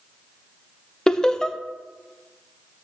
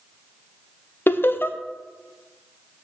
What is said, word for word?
(no speech)